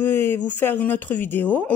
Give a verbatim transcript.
Je vais vous faire une autre vidéo.